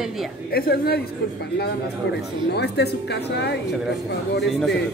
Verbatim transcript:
del día. Esa es una disculpa, nada más por eso, ¿no? Esta es su casa y por favor, sí, este... No